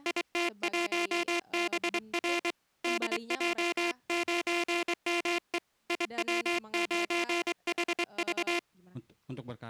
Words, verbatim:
sebagai, eee, bentuk kembalinya mereka dan semangat mereka, eee, gimana? Untuk untuk berkarya